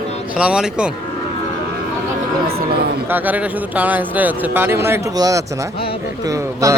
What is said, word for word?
আসসালামু আলাইকুম। কাকার এটা শুধু টানা হেঁচড়াই হচ্ছে, পানি মনে হয় একটু বোঝা যাচ্ছে না, একটু